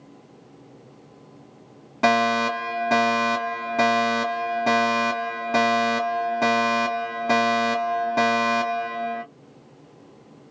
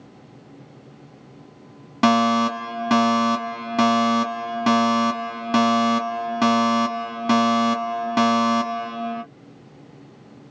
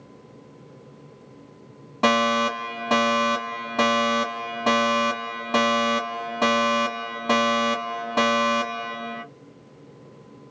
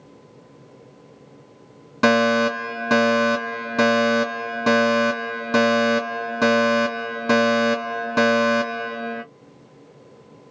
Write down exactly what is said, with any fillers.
(no speech)